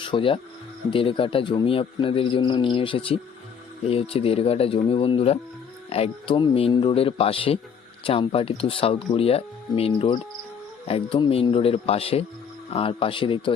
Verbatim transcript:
সোজা দেড় কাঠা জমি আপনাদের জন্য নিয়ে এসেছি। এই হচ্ছে দেড় কাঠা জমি বন্ধুরা, একদম মেন রোডের পাশে, চাম্পাটি two south Garia main road, একদম মেন রোডের পাশে। আর পাশে দেখতে